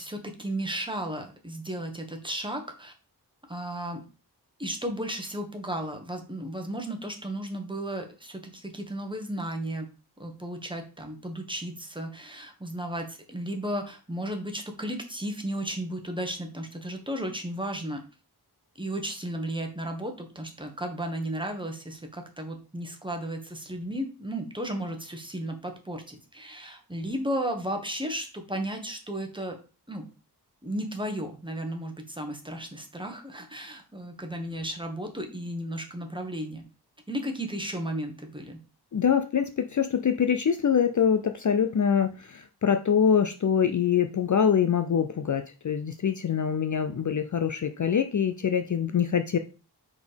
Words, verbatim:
все-таки мешало сделать этот шаг? А, И что больше всего пугало? Воз- ну, Возможно, то, что нужно было все-таки какие-то новые знания э, получать, там, подучиться, узнавать. Либо, может быть, что коллектив не очень будет удачный, потому что это же тоже очень важно и очень сильно влияет на работу, потому что как бы она ни нравилась, если как-то вот не складывается с людьми, ну, тоже может все сильно подпортить. Либо вообще, что понять, что это, ну, не твое, наверное, может быть, самый страшный страх, э, когда меняешь работу и немножко направление. Или какие-то еще моменты были? Да, в принципе, все, что ты перечислила, это вот абсолютно про то, что и пугало, и могло пугать. То есть, действительно, у меня были хорошие коллеги, и терять их не хотелось.